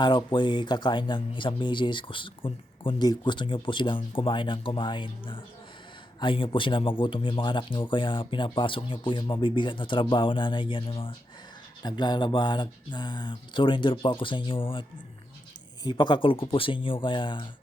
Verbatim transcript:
araw po ay kakain ng isang beses, kundi gusto nyo po silang kumain ng kumain. Na ayaw nyo po sila magutom yung mga anak nyo, kaya pinapasok nyo po yung mabibigat na trabaho, nanay yan, mga naglalaba, nag, uh, surrender po ako sa inyo at ipakakul ko po sa inyo, kaya